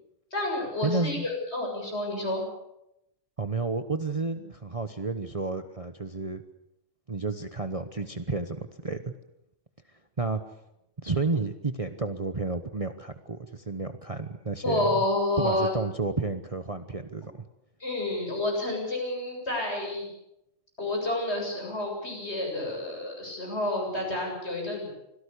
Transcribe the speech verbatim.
但我哎，那是一个哦，你说你说，哦，没有，我我只是很好奇，因为你说呃，就是你就只看这种剧情片什么之类的，那所以你一点动作片都没有看过，就是没有看那些不管是我动作片、科幻片这种。嗯，我曾经在国中的时候毕业的时候，大家有一阵子